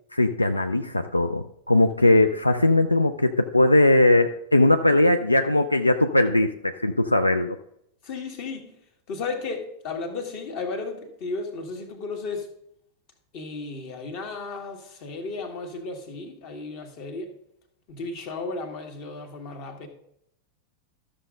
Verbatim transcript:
Sí, te analiza todo. Como que fácilmente como que te puede, en una pelea ya como que ya tú perdiste sin tú saberlo. Sí, sí. Tú sabes que, hablando así, hay varios detectives. No sé si tú conoces. Y hay una serie, vamos a decirlo así. Hay una serie, un T V show, vamos a decirlo de una forma rápida.